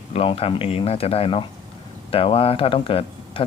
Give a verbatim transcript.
ลองทำเองน่าจะได้เนาะแต่ว่าถ้าต้องเกิดถ้า